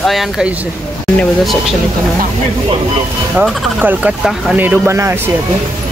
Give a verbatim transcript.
Ayan guys, ini betul section itu. Oh, Kolkata, ane itu Banarsi itu.